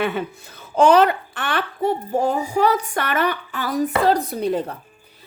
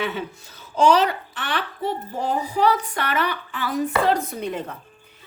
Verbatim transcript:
है और आपको बहुत सारा आंसर्स मिलेगा।